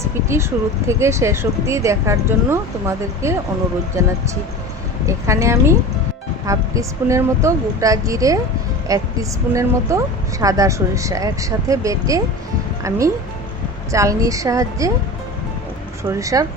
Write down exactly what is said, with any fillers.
রেসিপিটি শুরু থেকে শেষ অবধি দেখার জন্য তোমাদেরকে অনুরোধ জানাচ্ছি। এখানে আমি হাফ টিস্পুনের মতো গোটা জিরে, এক টিস্পুনের মতো সাদা সরিষা একসাথে বেটে আমি চালনির সাহায্যে সরিষার